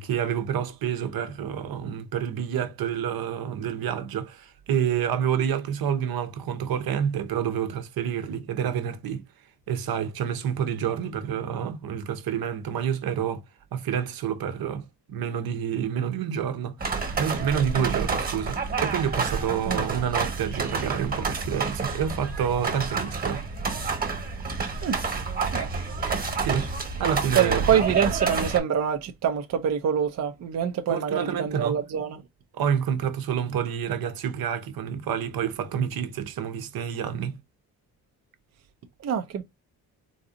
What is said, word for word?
che avevo però speso per, uh, per il biglietto del, del viaggio e avevo degli altri soldi in un altro conto corrente, però dovevo trasferirli ed era venerdì e sai, ci ha messo un po' di giorni per uh, il trasferimento, ma io ero a Firenze solo per uh, meno di, meno di un giorno, meno, meno di due giorni, scusa, e quindi ho passato una notte a girare un po' per Firenze e ho fatto tante visite. Sì, alla fine... Poi poi Firenze non mi sembra una città molto pericolosa, ovviamente poi magari Fortunatamente dipende dalla no. zona. Ho incontrato solo un po' di ragazzi ubriachi con i quali poi ho fatto amicizia, ci siamo visti negli anni. No, che